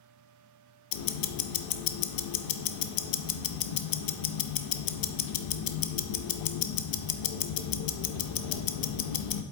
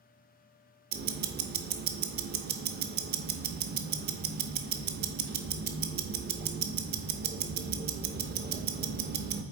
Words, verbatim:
(no speech)